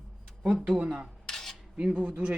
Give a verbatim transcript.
поддона. Він був дуже